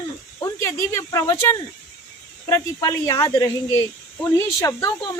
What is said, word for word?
उनके दिव्य प्रवचन प्रतिपल याद रहेंगे। उन्हीं शब्दों को